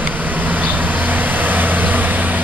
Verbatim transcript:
(no speech)